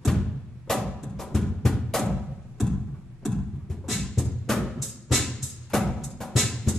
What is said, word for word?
(no speech)